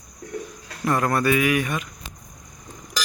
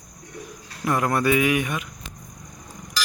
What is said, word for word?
नॉर्मदी हर